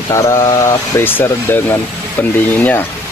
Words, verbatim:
cara freezer dengan pendinginnya.